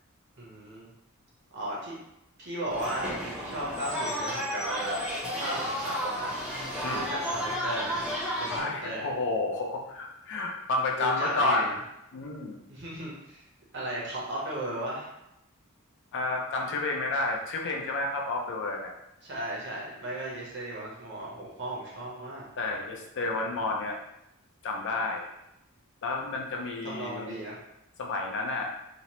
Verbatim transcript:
อืมอ๋อที่พี่บอกว่าชอบเก้าสิบเนี่ยเหมือนกันเลยภาพภาพของเราดูจากคาแรคเตอร์เป็นคาแรคเตอร์โอ้โหฟังประดูจำเมื่อก่อนจากในอืมอะไร Top of the World วะอ่าจำชื่อเพลงไม่ได้ชื่อเพลงใช่ไหมครับ Off the World เนี่ยใช่ใช่ไม่ก็ Yesterday Once More โหพ่อผมชอบมากแต่ Yesterday One More เนี่ยจำได้แล้วมันจะมีทำนองมันดีนะสมัยนั้นน่ะ